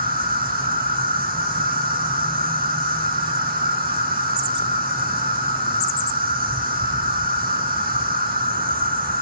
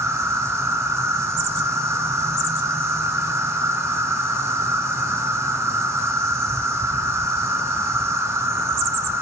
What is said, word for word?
(no speech)